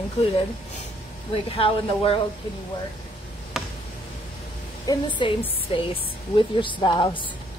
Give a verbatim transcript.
included. Like, how in the world can you work in the same space with your spouse